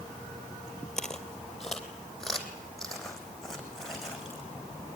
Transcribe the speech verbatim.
(no speech)